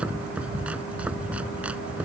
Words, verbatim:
(no speech)